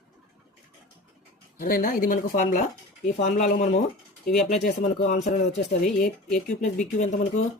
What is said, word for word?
అర్థమైందా? ఇది మనకు ఫార్ములా. ఈ ఫార్ములాలో మనము ఇవి అప్లై చేస్తే మనకు ఆన్సర్ అనేది వచ్చేస్తుంది. ఏ A Q plus B queue ఎంత మనకు